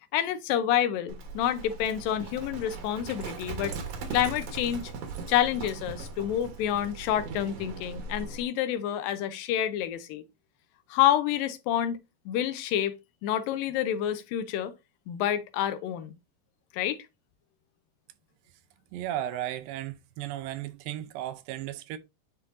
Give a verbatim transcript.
And its survival not depends on human responsibility, but climate change challenges us to move beyond short-term thinking and see the river as a shared legacy. How we respond will shape not only the river's future but our own, right? Yeah, right. And you know, when we think of the industry,